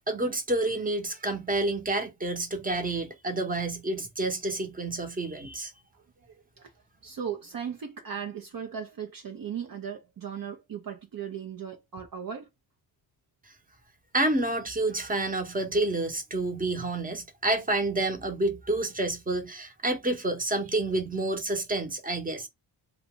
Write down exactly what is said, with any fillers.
A good story needs compelling characters to carry it, otherwise, it's just a sequence of events. So, scientific and historical fiction, any other genre you particularly enjoy or avoid? I'm not huge fan of uh, thrillers to be honest. I find them a bit too stressful. I prefer something with more suspense, I guess.